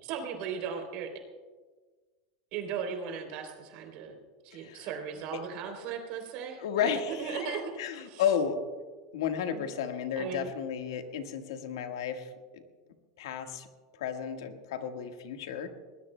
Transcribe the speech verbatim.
Some people you don't you're you don't even wanna invest the time to to sort of resolve the conflict, let's say. Right. Oh, one hundred percent. I mean, there I are mean definitely instances in my life, past, present, and probably future